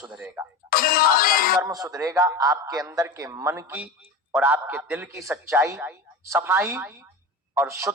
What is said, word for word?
सुधरेगा, कर्म सुधरेगा, आपके अंदर के मन की और आपके दिल की सच्चाई, सफाई और शुद्ध